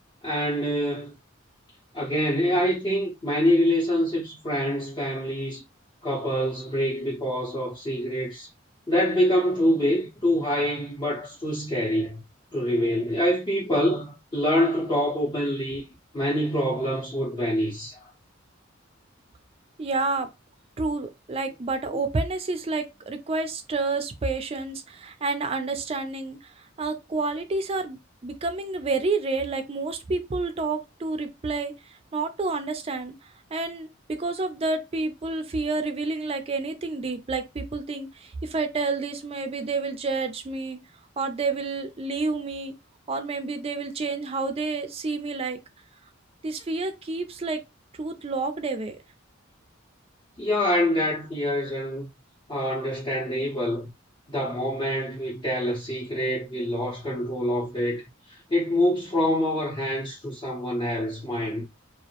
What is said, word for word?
And uh, again, I think many relationships, friends, families, couples break because of secrets that become too big, too high, but too scary to reveal. If people learn to talk openly, many problems would vanish. Yeah, true. Like, but openness is like requires trust, patience, and understanding. Uh, qualities are becoming very rare. Like most people talk to reply, not to understand. And because of that, people fear revealing like anything deep. Like people think if I tell this, maybe they will judge me, or they will leave me, or maybe they will change how they see me. Like this fear keeps like truth locked away. Yeah, and that fear is un- uh, understandable. The moment we tell a secret, we lost control of it. It moves from our hands to someone else's mind.